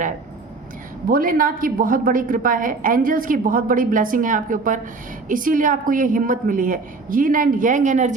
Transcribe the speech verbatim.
है। भोलेनाथ की बहुत बड़ी कृपा है, एंजल्स की बहुत बड़ी ब्लेसिंग है आपके ऊपर, इसीलिए आपको ये हिम्मत मिली है। यीन एंड यांग एनर्जी